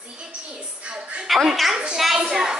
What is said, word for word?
Sie geteased. Ganz leise.